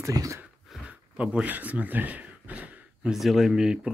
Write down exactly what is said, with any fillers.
стоит побольше смотреть. Мы сделаем ей